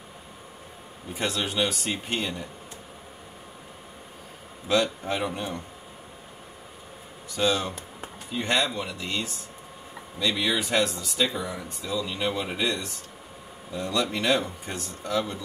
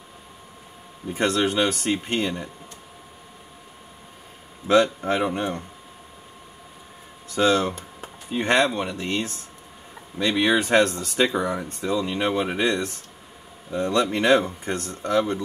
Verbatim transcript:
because there's no C P in it. But I don't know. So if you have one of these, maybe yours has the sticker on it still and you know what it is, uh, let me know, because I would